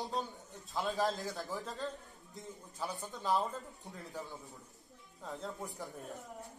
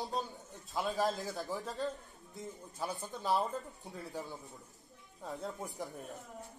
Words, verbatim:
মতন ছালের গায়ে লেগে থাকে, ওইটাকে যদি ছালের সাথে না ওঠে একটু খুঁটে নিতে হবে নৌকে করে, হ্যাঁ, যেন পরিষ্কার হয়ে যায়।